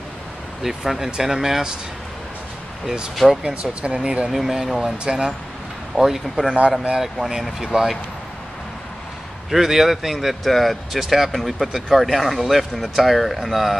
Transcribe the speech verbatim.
The front antenna mast is broken, so it's going to need a new manual antenna, or you can put an automatic one in if you'd like. Drew, the other thing that uh, just happened, we put the car down on the lift and the tire and the